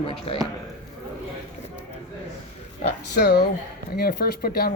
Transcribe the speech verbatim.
much diameter. Right, so I'm going to first put down